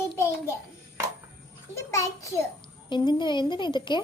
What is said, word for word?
എന്തിന്റെ എന്തിനാ ഇതൊക്കെ?